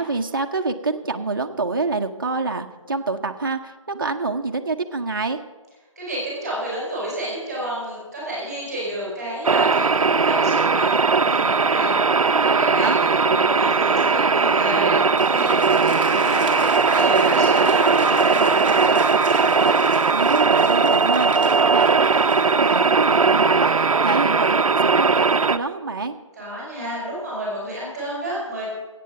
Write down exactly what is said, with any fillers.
Vì sao cái việc kính trọng người lớn tuổi á lại được coi là trong tụ tập ha? Nó có ảnh hưởng gì đến giao tiếp hàng ngày? Cái việc kính trọng người lớn tuổi sẽ giúp cho người có thể duy trì được cái, a, truyền thống tốt đẹp sau này á. Và đối với bạn thì có muốn là thử cho bạn một vài mẹo nhỏ để có thể là tạo được cái sự gắn kết tốt đẹp hơn hông? Ồ, bạn ơi, bạn ơi, bạn có thể cho mình vài cái mẹo nhỏ á để mà tạo được cái sự gắn kết tốt hơn đó hông bạn? Có nha, lúc mà mời mọi người ăn cơm đó, mời